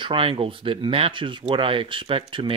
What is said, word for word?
triangles that matches what I expect to make.